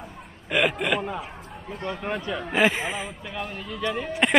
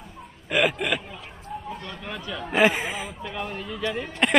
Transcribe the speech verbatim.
না, আমি দশ জন আছে, হচ্ছে আমি নিজেই জানি।